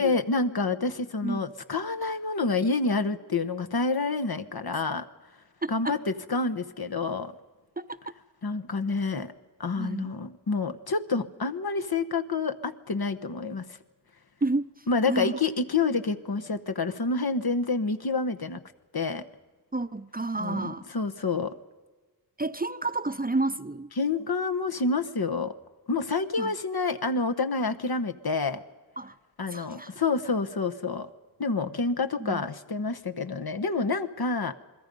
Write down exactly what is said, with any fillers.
で、なんか私そうん。の使わないものが家にあるっていうのが耐えられないから、頑張って使うんですけど、なんかね、あうん。の、もうちょっとあんまり性格合ってないと思います。まあだから勢勢いで結婚しちゃったからその辺全然見極めてなくって、そううん、か。そうそう。え、喧嘩とかされます？喧嘩もしますよ。もう最近はあ、しない。あの、お互い諦めて、あ、そうあの、なんだ。そうそうそうそう。でも喧嘩とうん。かしてましたけどね。でもなんか、